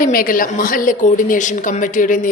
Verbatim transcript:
മേഖല മഹല്ല് കോർഡിനേഷൻ കമ്മിറ്റിയുടെ